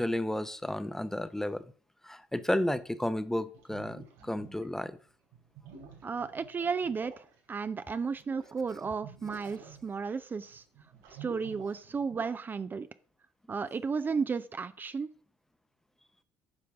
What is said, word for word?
Telling was on another level. It felt like a comic book uh, come to life. Uh, it really did, and the emotional core of Miles Morales' story was so well handled. Uh, it wasn't just action.